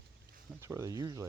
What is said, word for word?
That's where they usually